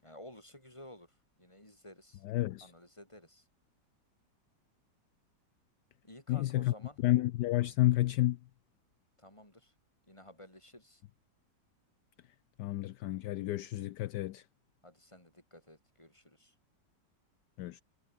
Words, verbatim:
Yani olursa güzel olur. Yine izleriz. Evet. Analiz ederiz. İyi kanka Neyse o kanka zaman. ben yavaştan kaçayım. Tamamdır. Yine haberleşiriz. Tamamdır kanka. Hadi görüşürüz. Dikkat et. Hadi sen de dikkat et. Görüşürüz. Görüşürüz.